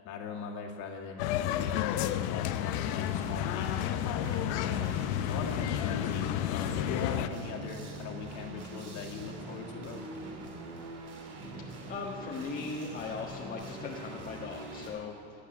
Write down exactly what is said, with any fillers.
Matter of my life rather than... Do you have any other kind of weekend rituals that you look forward to, bro? Um, for me, I also like to spend time with my dog. So